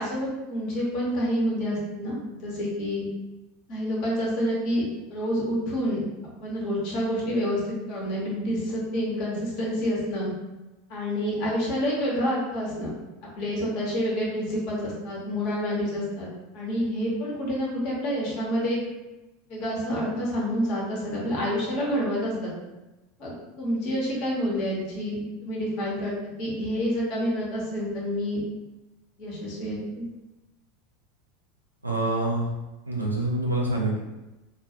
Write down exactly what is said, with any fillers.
त्यासोबत तुमचे पण काही मुद्दे असतील ना? जसे की काही लोकांचं असतं ना, की रोज उठून आपण रोजच्या गोष्टी व्यवस्थित करणं म्हणजे डिसिप्लिन, कन्सिस्टन्सी असणं आणि आयुष्याला एक वेगळा अर्थ असणं. आपले स्वतःचे वेगळे प्रिन्सिपल्स असतात, मोराल व्हॅल्यूज असतात आणि हे पण कुठे ना कुठे आपल्या यशामध्ये एक वेगळा असा अर्थ सांगून जात असतात. आपल्या आयुष्याला घडवत असतात. मग तुमची अशी काय मूल्य आहेत, जी तुम्ही डिफाईन करता, की हे जर का मी करत असेल, तर मी यशस्वी आहे? अ, जसं मी तुम्हाला सांगितलं